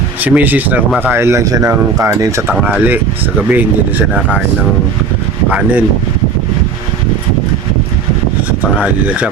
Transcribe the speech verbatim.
Si Missus na kumakain lang siya ng kanin sa tanghali. Sa gabi hindi na siya nakakain ng kanin. Sa tanghali lang siya.